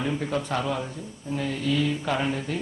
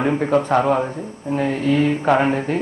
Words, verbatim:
volume pickup સારું આવે છે અને એ કારણેથી